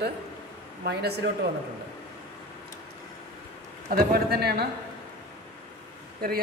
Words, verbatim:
മൈനസിലോട്ട് വന്നിട്ടുണ്ട്. അതേപോലെ തന്നെയാണ്